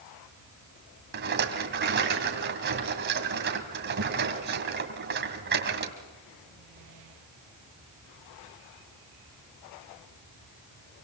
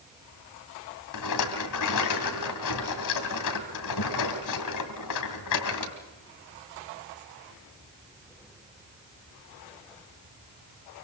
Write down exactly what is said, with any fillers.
(no speech)